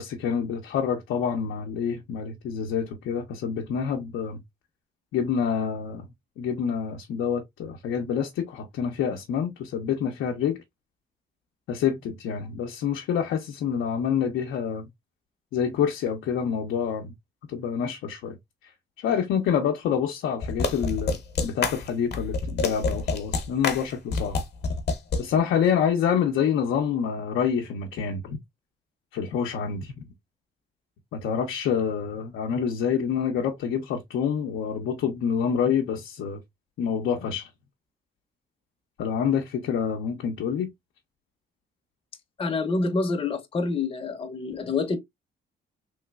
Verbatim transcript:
بس كانت بتتحرك طبعًا مع الإيه، مع الاهتزازات وكده، فثبّتناها ب جِبنا جِبنا اسمه دوّة حاجات بلاستيك وحطينا فيها أسمنت وثبّتنا فيها الرجل، فثبتت يعني. بس المشكلة حاسس إن لو عملنا بيها زي كرسي أو كده الموضوع هتبقى ناشفة شوية. مش عارف ممكن أبقى أدخل أبُص على الحاجات ال بتاعة الحديقة اللي بتتباع بقى وخلاص، لإن الموضوع شكله صعب. بس أنا حاليًا عايز أعمل زي نظام ري في المكان، في الحوش عندي. ما تعرفش أعمله إزاي؟ لإن أنا جرّبت أجيب خرطوم وأربطه بنظام ري بس الموضوع فشل. فلو عندك فكرة ممكن تقول لي؟ أنا من وجهة نظري الأفكار ال أو الأدوات